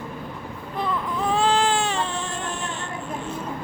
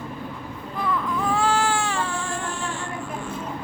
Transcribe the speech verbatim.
(no speech)